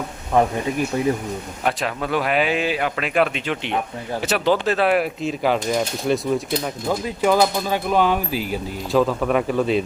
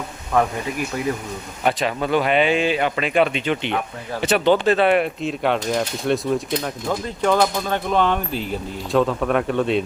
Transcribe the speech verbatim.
ਫਲ ਫਿੱਟ ਗਈ ਪਹਿਲੇ ਹੋਏ ਉਦੋਂ। ਅੱਛਾ, ਮਤਲਬ ਹੈ ਆਪਣੇ ਘਰ ਦੀ ਝੋਟੀ ਹੈ। ਅੱਛਾ, ਦੁੱਧ ਇਹਦਾ ਕੀ ਰਿਕਾਰਡ ਰਿਹਾ ਪਿਛਲੇ ਸੂਏ ਚ ਕਿੰਨਾ ਕੁ? ਦੁੱਧ ਚੌਦਾਂ ਪੰਦਰਾਂ ਕਿਲੋ ਆਮ ਹੀ ਦੇਈ ਜਾਂਦੀ ਹੈ। ਚੌਦਾਂ ਪੰਦਰਾਂ ਕਿਲੋ ਦੇ